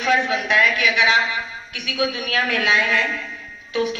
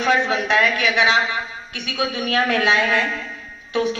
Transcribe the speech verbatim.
फर्ज बनता है कि अगर आप किसी को दुनिया में लाए हैं तो